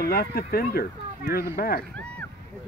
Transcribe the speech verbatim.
Left defender. You're in the back.